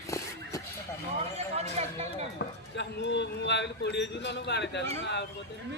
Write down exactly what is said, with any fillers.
ngu ngu aja kodia juga lo bare jalan out